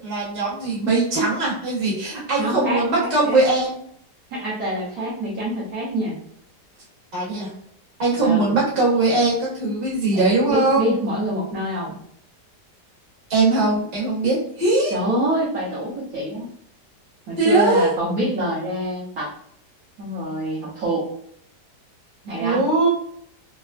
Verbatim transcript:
Là nhóm gì? Mây trắng à? Hay gì? Anh nó không khác, muốn mất công với em. hát a tê là khác, mây trắng là khác nha. À nha. Anh không ừ. muốn mất công với em các thứ với gì đấy đúng biết, không? Biết mỗi người một nơi không? Em không, em không biết. Trời ơi, bài đủ của chị đó. Hồi xưa là còn biết lời ra tập, xong rồi học thuộc. Này đó.